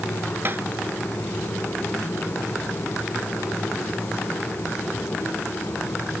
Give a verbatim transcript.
(no speech)